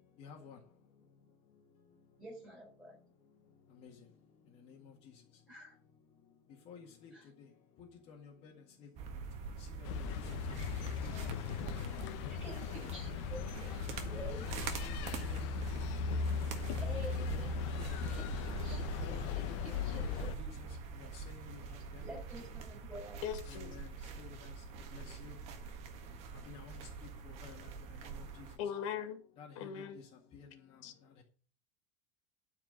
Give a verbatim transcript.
You have one? Yes, man of God. Amazing. In the name of Jesus. Before you sleep today, put it on your bed and sleep. See that. Yes, Amen. That headache disappeared now. That